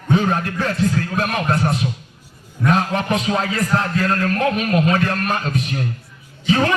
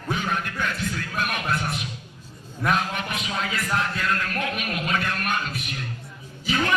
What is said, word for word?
we were the best is the Obama Basaso. Now, what was why yes, I did on the more home of Modiama of the